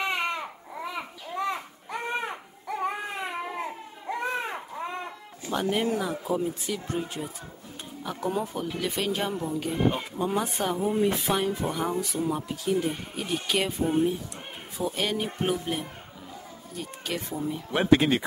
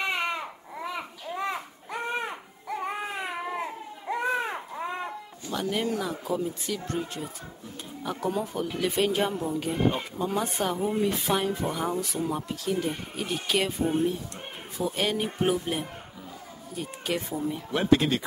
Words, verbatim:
My name na Committee Bridget. Okay. I come for Lefenjan Bonge. Okay. Mama sa hold me fine for house on my pikin there. He dey care for me. Okay. For any problem. Mm-hmm. He dey care for me. When pikin dey